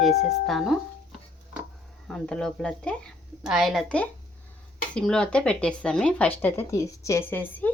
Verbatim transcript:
చేసేస్తాను. అంతలోపల అయితే ఆయిల్ అయితే సిమ్లో అయితే పెట్టేస్తాము. ఫస్ట్ అయితే తీసి చేసేసి